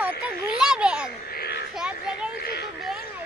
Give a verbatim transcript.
তো গুলা বেল সব জায়গায় শুধু বেল আর